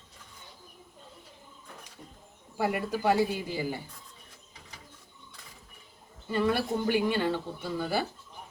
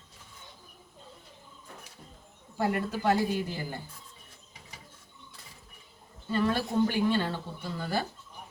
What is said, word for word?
പലയിടത്ത് പല രീതിയല്ലേ. ഞങ്ങൾ കുമ്പിൾ ഇങ്ങനെയാണ് കുത്തുന്നത്.